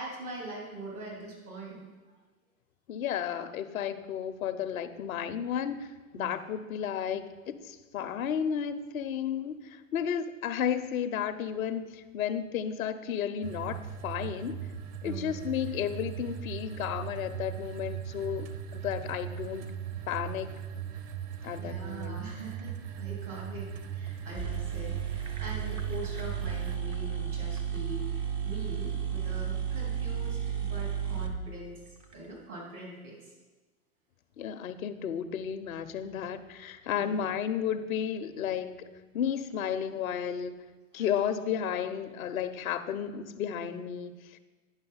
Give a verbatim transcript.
That's my life motto at this point. Yeah, if I go for the like mine one, that would be like it's fine, I think. Because I say that even when things are clearly not fine, it just make everything feel calmer at that moment so that I don't panic at that moment. Yeah, iconic, I must say. And the poster of my movie would just be me with a confused but confidence, you know, confident face. Yeah, I can totally imagine that. And mine would be like me smiling while chaos behind, uh, like happens behind me.